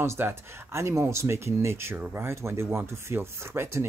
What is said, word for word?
that animals make in nature, right? When they want to feel threatening.